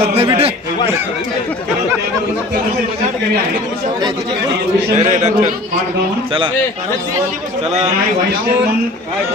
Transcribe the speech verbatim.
चला चला